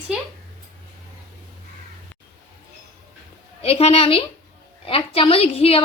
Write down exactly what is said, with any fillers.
এখানে আমি এক চামচ ঘি